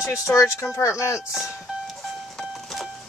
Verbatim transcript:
two storage compartments.